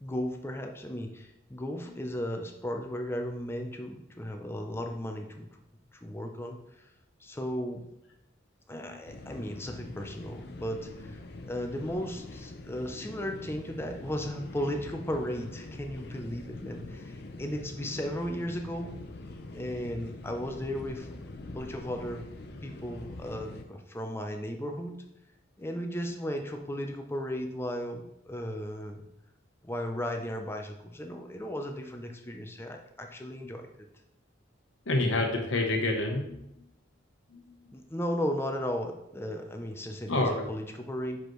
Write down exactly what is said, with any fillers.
Golf, perhaps. I mean, golf is a sport where you are meant to, to have a lot of money to, to work on. So, I, I mean, it's something personal, but uh, the most uh, similar thing to that was a political parade. Can you believe it, man? And it's been several years ago, and I was there with a bunch of other people uh, from my neighborhood, and we just went to a political parade while uh, while riding our bicycles. You know, it was a different experience. I actually enjoyed it. And you had to pay to get in? No, no, not at all. Uh, I mean, since it was a Oh, political parade,